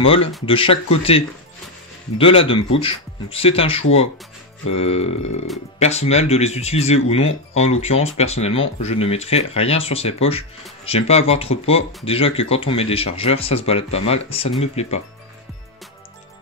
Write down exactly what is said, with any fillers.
molle de chaque côté de la dump pouch. C'est un choix euh, personnel de les utiliser ou non. En l'occurrence, personnellement, je ne mettrai rien sur ces poches. J'aime pas avoir trop de poids. Déjà que quand on met des chargeurs, ça se balade pas mal, ça ne me plaît pas.